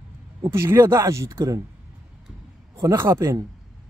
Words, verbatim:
و پشتگیری داعش جیت کرن خو نخاپین